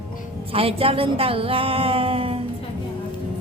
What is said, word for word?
잘 자른다. 으아.